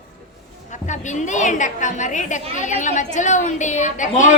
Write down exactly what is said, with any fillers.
అక్క బిందె అండి అక్క మరీ డక్కి ఇలా మధ్యలో ఉండి